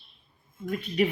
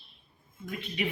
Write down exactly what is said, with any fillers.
which